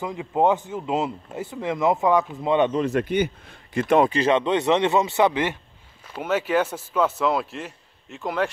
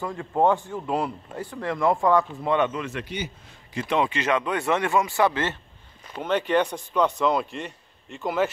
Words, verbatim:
de posse e o dono. É isso mesmo, nós vamos falar com os moradores aqui, que estão aqui já há dois anos, e vamos saber como é que é essa situação aqui e como é que